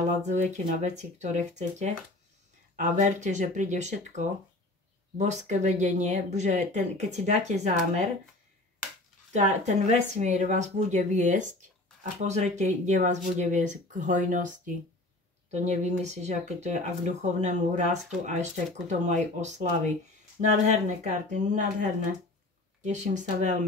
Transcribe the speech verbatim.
naladzujete na veci, ktoré chcete a verte, že príde všetko, božské vedenie, že ten, keď si dáte zámer, tá, ten vesmír vás bude viesť a pozrite, kde vás bude viesť k hojnosti. To nevymyslíš, aké to je a k duchovnému rástu a ešte k tomu aj oslavy. Nádherné karty, nádherné. Teším sa veľmi.